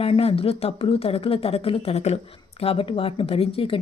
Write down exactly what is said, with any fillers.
అందులో తప్పులు తడకలు తడకలు తడకలు కాబట్టి వాటిని భరించి